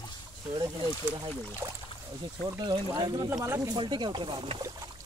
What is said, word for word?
छोड़ के छोड़ हाई दे ऐसे छोड़ दो मतलब अलग पलटे क्या उठे बाबू